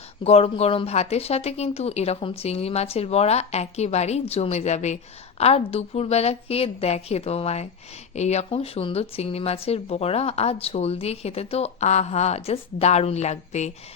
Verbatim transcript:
গরম গরম ভাতের সাথে কিন্তু এরকম চিংড়ি মাছের বড়া একেবারেই জমে যাবে। আর দুপুরবেলা কে দেখে তোমায় এইরকম সুন্দর চিংড়ি মাছের বড়া আর ঝোল দিয়ে খেতে তো আহা জাস্ট দারুণ লাগবে।